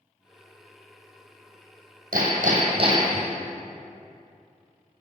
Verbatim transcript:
(no speech)